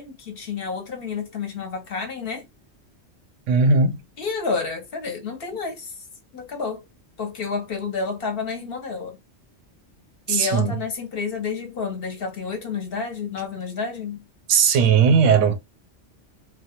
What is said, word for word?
que tinha outra menina que também chamava Karen, né? Uhum. E agora? Cadê? Não tem mais. Não acabou. Porque o apelo dela tava na irmã dela. E ela tá Sim. nessa empresa desde quando? Desde que ela tem oito anos de idade? Nove anos de idade? Sim, era um